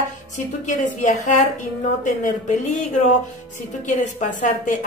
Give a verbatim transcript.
Si tú quieres viajar y no tener peligro, si tú quieres pasarte